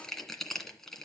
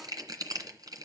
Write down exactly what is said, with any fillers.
(no speech)